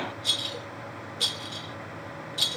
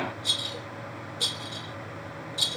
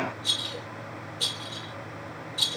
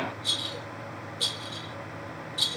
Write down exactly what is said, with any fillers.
(no speech)